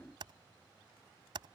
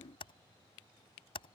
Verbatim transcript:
(no speech)